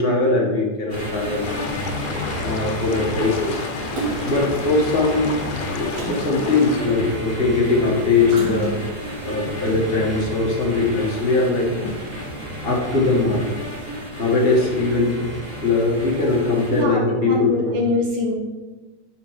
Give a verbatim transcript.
travel and we cannot travel uh, to other places. But for some for some things like okay, getting updates, the uh, telegrams or some emails, we are like up to the mark. Nowadays, even uh, we cannot compare Yeah, like the people and from when you sing